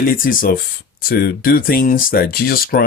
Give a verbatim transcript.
abilities of to do things that Jesus Christ